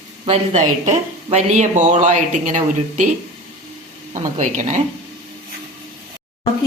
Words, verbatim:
വലുതായിട്ട് വലിയ ബോളായിട്ട് ഇങ്ങനെ ഉരുട്ടി നമുക്ക് വയ്ക്കണേ.